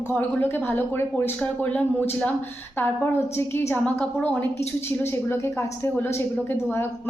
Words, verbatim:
ঘরগুলোকে ভালো করে পরিষ্কার করলাম, মুছলাম। তারপর হচ্ছে কি জামা কাপড়ও অনেক কিছু ছিল, সেগুলোকে কাচতে হলো, সেগুলোকে ধোয়া